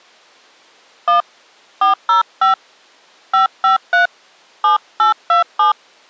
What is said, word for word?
(no speech)